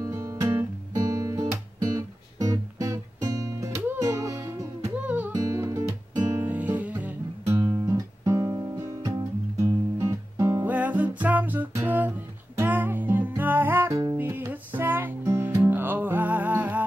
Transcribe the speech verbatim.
Times are good, bad, not happy, it's sad.